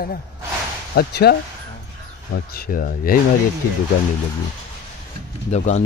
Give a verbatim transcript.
है ना। अच्छा अच्छा, यही हमारी अच्छी दुकान नहीं लगी दुकान